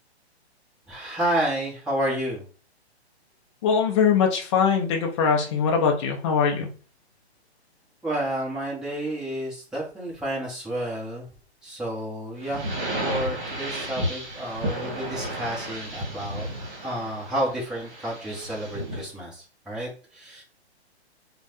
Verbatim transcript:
Hi, how are you? Well, I'm very much fine. Thank you for asking. What about you? How are you? Well, my day is definitely fine as well. So, yeah, for today's topic, uh, we will be discussing about uh, how different countries celebrate Christmas. All right.